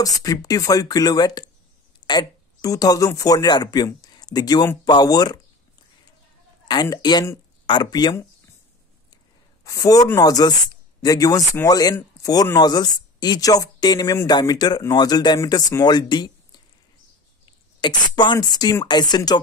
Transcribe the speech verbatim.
fifty-five kilowatt at two thousand four hundred R P M. The given power and n R P M. Four nozzles. They are given small n, four nozzles, each of ten millimeter diameter, nozzle diameter small d. Expand steam isentropy